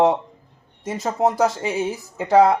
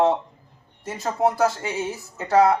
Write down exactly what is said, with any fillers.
তিনশো পঞ্চাশ এইচ এটা